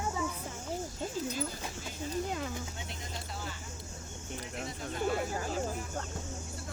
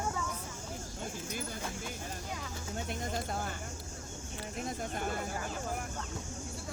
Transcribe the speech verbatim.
有没有盯到手手啊？有没有盯到手手啊？